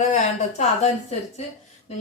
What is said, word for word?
വേണ്ട വെച്ചാൽ അതനുസരിച്ച്